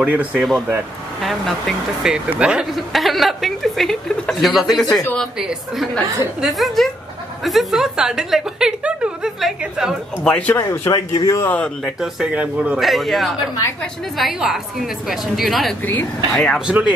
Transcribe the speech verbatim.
What do you have to say about that? I have nothing to say to that. I have nothing to say to that. You have nothing to say? To show a face. That's it. This is just, this is so sudden. Like, why do you do this like it's out? Why should I, should I give you a letter saying I'm going to record uh, yeah. you? No, but my question is, why are you asking this question? Do you not agree? I absolutely